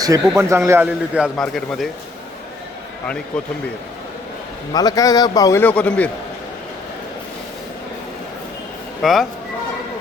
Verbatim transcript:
शेपू पण चांगली आलेली होती आज मार्केटमध्ये. आणि कोथिंबीर, मला काय भाव गेले हो कोथिंबीर? हा